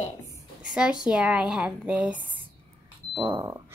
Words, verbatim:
So here I have this. Whoa.